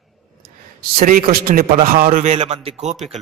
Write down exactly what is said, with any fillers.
శ్రీకృష్ణుని పదహారు వేల మంది గోపికలు